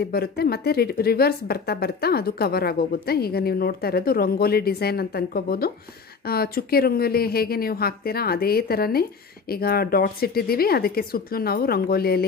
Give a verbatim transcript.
ಬರುತ್ತೆ ಮತ್ತೆ ರಿವರ್ಸ್ ಬರ್ತಾ ಬರ್ತಾ ಅದು ಕವರ್ ಆಗೋಗುತ್ತೆ. ಈಗ ನೀವು ನೋಡ್ತಾ ಇರೋದು ರಂಗೋಲಿ ಡಿಸೈನ್ ಅಂತ ಅನ್ಕೋಬಹುದು. ಚುಕ್ಕೆ ರಂಗೋಲಿ ಹೇಗೆ ನೀವು ಹಾಕ್ತೀರಾ ಅದೇ ಥರನೇ ಈಗ ಡಾಟ್ಸ್ ಇಟ್ಟಿದ್ದೀವಿ, ಅದಕ್ಕೆ ಸುತ್ತಲೂ ನಾವು ರಂಗೋಲಿಯಲ್ಲಿ